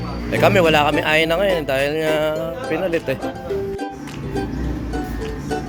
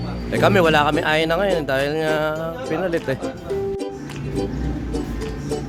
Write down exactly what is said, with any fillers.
Eh kami wala kami ayna ngayon dahil nga pinalit eh.